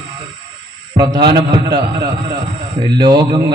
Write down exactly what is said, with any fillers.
പ്രധാനപ്പെട്ട ലോകങ്ങൾ